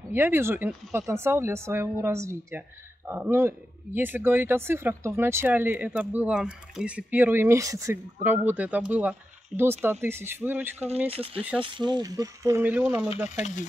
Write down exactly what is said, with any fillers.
Я вижу потенциал для своего развития. Но если говорить о цифрах, то вначале это было, если первые месяцы работы это было до ста тысяч выручка в месяц, то сейчас ну, до полмиллиона мы доходили.